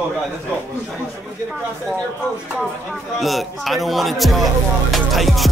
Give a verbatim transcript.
Look, I don't want to talk. How you